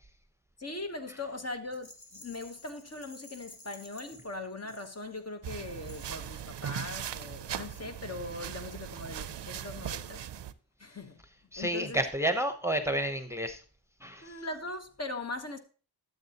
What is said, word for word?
Sí, me gustó, o sea, yo me gusta mucho la música en español y por alguna razón yo creo que por mis papás o no sé, pero la música como de los ochenta, noventa. Sí, ¿en Entonces, castellano o también en inglés? mm, las dos, pero más en español.